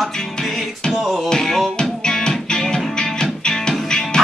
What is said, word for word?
to explode.